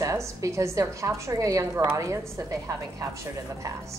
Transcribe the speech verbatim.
because they're capturing a younger audience that they haven't captured in the past.